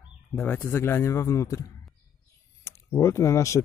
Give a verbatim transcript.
Давайте заглянем вовнутрь. Вот на нашей